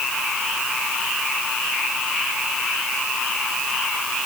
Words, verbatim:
(no speech)